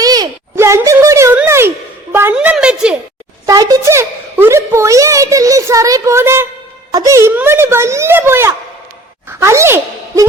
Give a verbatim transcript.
രണ്ടും കൂടി ഒന്നായി വണ്ണം വെച്ച് തടിച്ച് ഒരു പൊയ്യായിട്ടല്ലേ സാറേ പോന്നെ? അത് ഇമ്മണി വലിയ പോയ അല്ലേ?